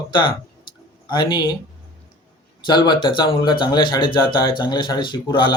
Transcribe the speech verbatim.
बघता आणि चल बा त्याचा मुलगा चांगल्या शाळेत जात आहे, चांगल्या शाळेत शिकू राहिला